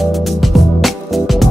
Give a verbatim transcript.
(no speech)